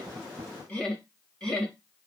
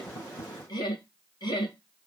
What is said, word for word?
(no speech)